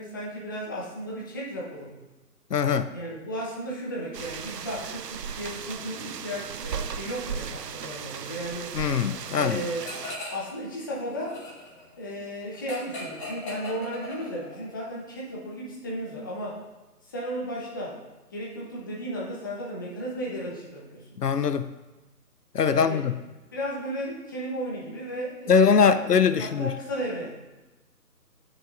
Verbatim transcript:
sanki biraz aslında bir chat raporu. Hı hı. Yani bu aslında şu demek yani bir farklı şey yok demek aslında. Yani hmm, e, aslında iki safhada e, şey yapmışsınız. Çünkü yani normalde diyoruz ya bizim zaten chat raporu gibi sistemimiz var ama sen onu başta gerek yoktur dediğin anda sen zaten mekanizmayı devre dışı bırakıyorsun. Anladım. Evet anladım. Biraz böyle kelime oyunu gibi ve evet ona öyle düşündüm. Kısa devre.